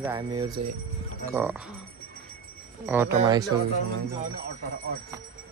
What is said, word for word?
हामीहरु चाहिँ अटोमा आइसकेको छौं।